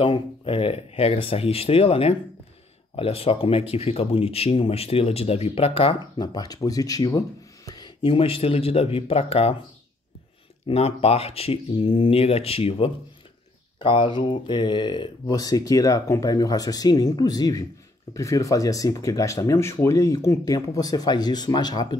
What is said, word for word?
Então, é, regra essa ria estrela, né? Olha só como é que fica bonitinho uma estrela de Davi para cá, na parte positiva, e uma estrela de Davi para cá, na parte negativa. Caso é, você queira acompanhar meu raciocínio, inclusive, eu prefiro fazer assim porque gasta menos folha e com o tempo você faz isso mais rápido.